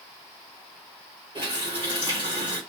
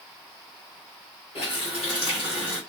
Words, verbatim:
(no speech)